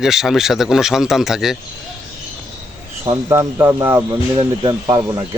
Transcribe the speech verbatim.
এর স্বামীর সাথে কোনো সন্তান থাকে, সন্তানটা মেনে নিতে পারবো না।